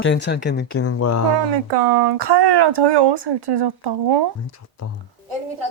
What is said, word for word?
괜찮게 느끼는 거야. 그러니까 카일라 저기 옷을 찢었다고? 미쳤다.